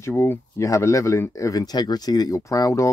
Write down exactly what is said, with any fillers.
you have a level in, of integrity that you're proud of.